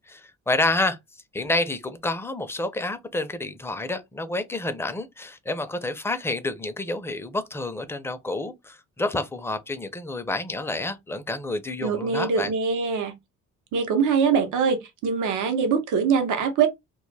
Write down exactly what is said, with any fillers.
Ngoài ra ha, hiện nay thì cũng có một số cái app ở trên cái điện thoại đó, nó quét cái hình ảnh để mà có thể phát hiện được những cái dấu hiệu bất thường ở trên rau củ, rất là phù hợp cho những cái người bán nhỏ lẻ lẫn cả người tiêu dùng Được luôn nè, đó được bạn. nè. Nghe cũng hay á bạn ơi, nhưng mà nghe bút thử nhanh và app web